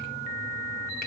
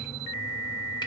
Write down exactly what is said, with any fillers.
(no speech)